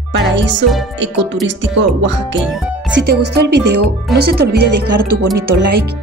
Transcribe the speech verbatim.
paraíso ecoturístico oaxaqueño. Si te gustó el video, no se te olvide dejar tu bonito like